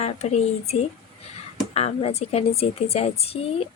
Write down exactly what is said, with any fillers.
তারপরে এই যে আমরা যেখানে যেতে চাইছি